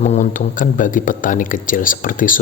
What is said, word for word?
menguntungkan bagi petani kecil seperti